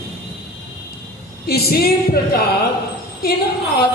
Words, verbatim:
इसी प्रकार इन